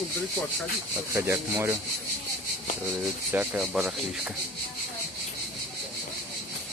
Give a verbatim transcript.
Подходя к морю, продают всякое барахлишко.